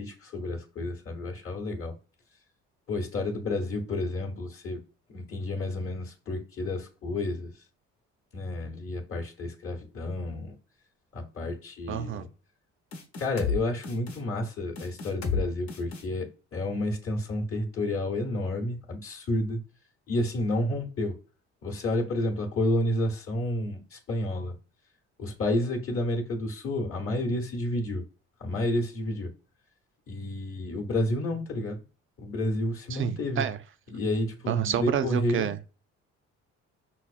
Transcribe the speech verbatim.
crítico sobre as coisas, sabe? Eu achava legal. Pô, história do Brasil, por exemplo, você entendia mais ou menos o porquê das coisas, né? Ali a parte da escravidão, a parte... Aham. Cara, eu acho muito massa a história do Brasil, porque é uma extensão territorial enorme, absurda, e assim, não rompeu. Você olha, por exemplo, a colonização espanhola. Os países aqui da América do Sul, a maioria se dividiu. A maioria se dividiu. E o Brasil não, tá ligado? O Brasil se Sim, manteve. é. E aí, tipo, Aham, no só o Brasil que decorrer. é.